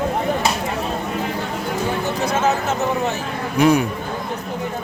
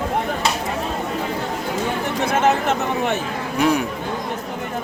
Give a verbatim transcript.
হুম